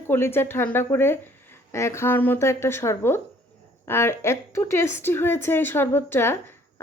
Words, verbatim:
কলিজা ঠান্ডা করে খাওয়ার মতো একটা শরবত। আর এত টেস্টি হয়েছে এই শরবতটা,